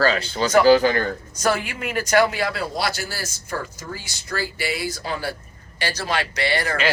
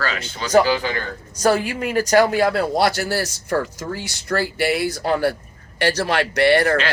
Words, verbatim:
crushed once so, it goes on your... So you mean to tell me I've been watching this for three straight days on the edge of my bed or...